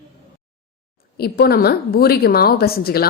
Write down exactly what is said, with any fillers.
இப்போ நம்ம பூரிக்கு மாவு பிசைஞ்சுக்கலாம்.